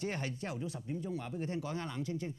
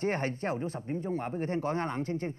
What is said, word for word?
只係朝頭早十點鐘話俾佢聽，講下冷清清，